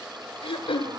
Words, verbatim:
(no speech)